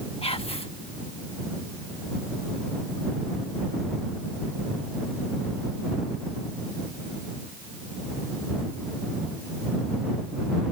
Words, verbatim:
F.